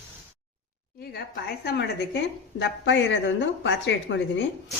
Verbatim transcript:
ಈಗ ಪಾಯಸ ಮಾಡೋದಕ್ಕೆ ದಪ್ಪ ಇರೋದೊಂದು ಪಾತ್ರೆ ಇಟ್ಕೊಂಡಿದ್ದೀನಿ.